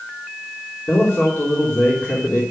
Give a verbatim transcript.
Phil felt a little vague trepidation.